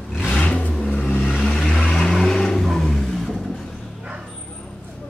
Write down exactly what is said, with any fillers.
(no speech)